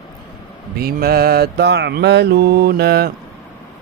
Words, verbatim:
بما تعملون